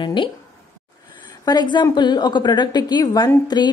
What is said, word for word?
అండి. For example ఒక product కి వన్ త్రీ